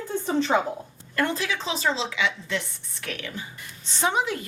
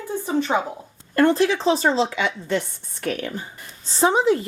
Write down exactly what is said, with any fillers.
into some trouble. And we'll take a closer look at this skein. Some of the